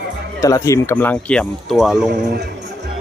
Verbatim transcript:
แต่ละทีมกำลังเกี่ยมตัวลง